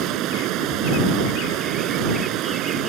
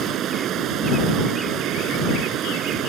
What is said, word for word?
(no speech)